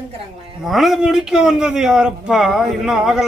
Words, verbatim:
மனது முடிக்க வந்தது யாரப்பா இன்னும் ஆகல.